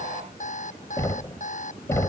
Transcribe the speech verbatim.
(no speech)